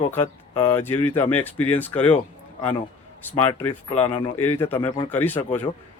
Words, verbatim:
વખત જેવી રીતે અમે એક્સપિરિયન્સ કર્યો આનો સ્માર્ટ ટ્રીપ પ્લાનરનો, એ રીતે તમે પણ કરી શકો છો.